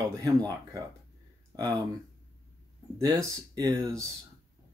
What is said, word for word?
the Hemlock Cup. Um, this is